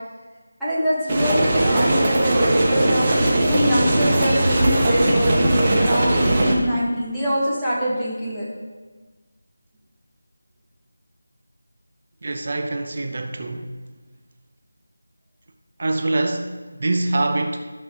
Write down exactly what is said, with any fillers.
I think that's really some youngsters are drinking it very early, around eighteen, nineteen. They also started drinking it. Yes, I can see that too. As well as this habit